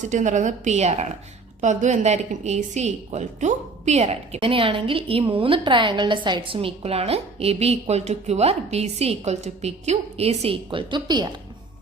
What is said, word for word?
എന്ന് പറയുന്നത് P R ആണ്. അപ്പൊ അതും എന്തായിരിക്കും, A C equal to P R ആയിരിക്കും. അങ്ങനെയാണെങ്കിൽ ഈ മൂന്ന് ട്രയാങ്കിളിന്റെ സൈഡ്സും ഈക്വൽ ആണ്. A B equal to Q R, B C equal to P Q, A C equal to P R.